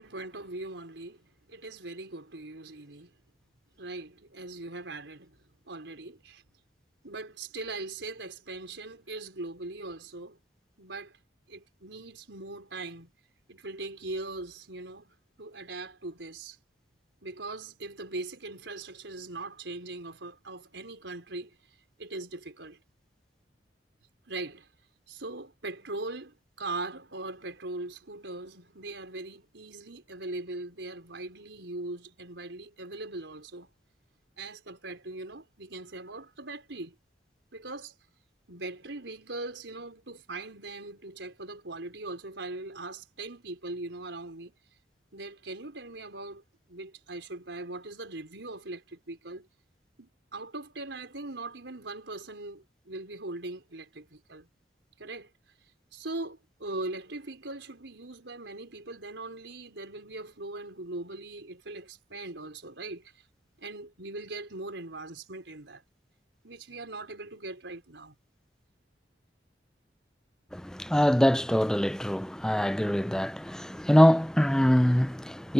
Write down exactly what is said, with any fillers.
point of view only, it is very good to use E V, right? As you have added already. But still, I'll say the expansion is globally also, but it needs more time. It will take years, you know, to adapt to this. Because if the basic infrastructure is not changing of, a, of any country, it is difficult, right? So, petrol car or petrol scooters, they are very easily available, they are widely used and widely available also, as compared to, you know we can say about the battery, because battery vehicles, you know to find them, to check for the quality also, if I will ask ten people, you know around me, that can you tell me about which I should buy, what is the review of electric vehicle, out of ten I think not even one person will be holding electric vehicle, correct? So uh, electric vehicle should be used by many people, then only there will be a flow and globally it will expand also, right? And we will get more advancement in that, which we are not able to get right now. Uh, that's totally true. I agree with that. You know,